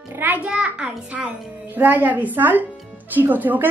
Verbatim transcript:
Raya abisal. Raya abisal. Chicos, tengo que